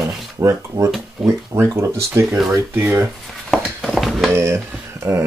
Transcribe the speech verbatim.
Wrinkled up the sticker right there. Then uh,